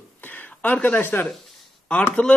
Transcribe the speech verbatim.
Arkadaşlar artıları